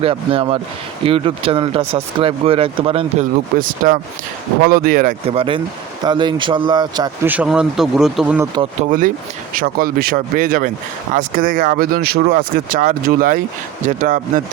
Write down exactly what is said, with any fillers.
আপনি আমার ইউটিউব চ্যানেলটা সাবস্ক্রাইব করে রাখতে পারেন, ফেসবুক পেজটা ফলো দিয়ে রাখতে পারেন, তাহলে ইনশাল্লাহ চাকরি সংক্রান্ত গুরুত্বপূর্ণ তথ্যগুলি সকল বিষয় পেয়ে যাবেন। আজকে থেকে আবেদন শুরু, আজকে চার জুলাই, যেটা আপনার